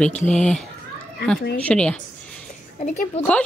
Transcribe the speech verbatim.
Bekle. Ha, şuraya. Koy.